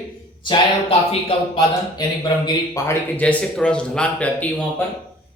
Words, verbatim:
चाय और काफी का उत्पादन यानी ब्रह्मगिरी पहाड़ी के जैसे थोड़ा सा ढलान पे आती है वहां पर